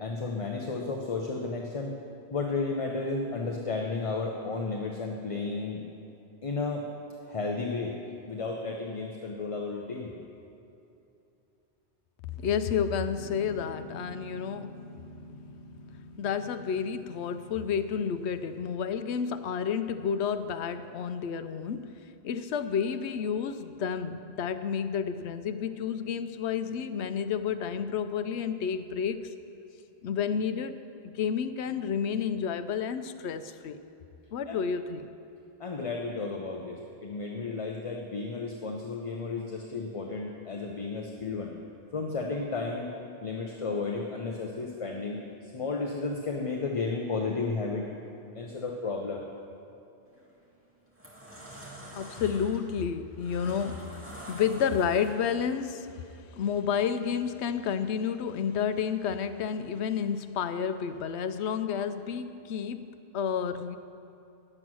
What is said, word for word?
and for many sorts of social connection, what really matters is understanding our own limits and playing in a healthy way without letting games control our routine. Yes, you can say that, and you know, that's a very thoughtful way to look at it. Mobile games aren't good or bad on their own. It's a way we use them that make the difference. If we choose games wisely, manage our time properly, and take breaks when needed, gaming can remain enjoyable and stress free. What do you think? I'm glad we talk about this. It made me realize that being a responsible gamer is just as important as a being a skilled one. From setting time limits to avoiding unnecessary spending, small decisions can make a gaming positive habit instead of problem. Absolutely, you know, with the right balance, mobile games can continue to entertain, connect, and even inspire people as long as we keep uh,